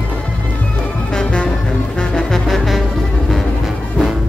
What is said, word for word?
(no speech)